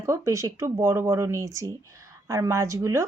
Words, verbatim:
দেখো বেশ একটু বড় বড় নিয়েছি। আর মাছগুলো